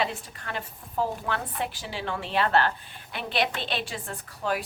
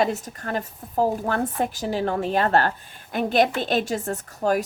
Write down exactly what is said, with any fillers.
is to kind of fold one section in on the other and get the edges as close